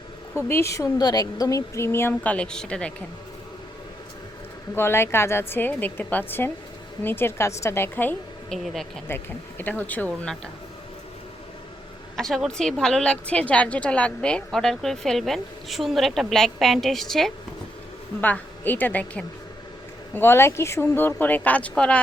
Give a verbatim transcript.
খুবই সুন্দর, একদমই প্রিমিয়াম কালেকশনটা দেখেন। গলায় কাজ আছে দেখতে পাচ্ছেন, নিচের কাজটা দেখাই, এই যে দেখেন দেখেন এটা হচ্ছে ওড়নাটা। আশা করছি ভালো লাগছে, যার যেটা লাগবে অর্ডার করে ফেলবেন। সুন্দর একটা ব্ল্যাক প্যান্ট এসছে, বাহ এইটা দেখেন, গলায় কি সুন্দর করে কাজ করা